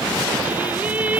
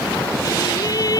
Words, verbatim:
(no speech)